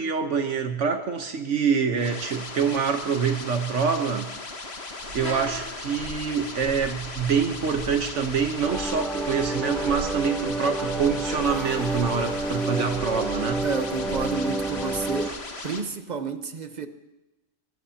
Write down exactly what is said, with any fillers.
ir ao banheiro para conseguir é, tipo, ter o maior proveito da prova, eu acho que é bem importante também, não só para o conhecimento, mas também para o próprio condicionamento na hora de fazer a prova, né? É, eu concordo muito com você, principalmente se refer...